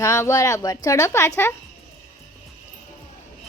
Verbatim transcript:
હા બરાબર, ચડો પાછા.